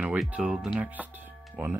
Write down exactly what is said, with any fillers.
gonna wait till the next one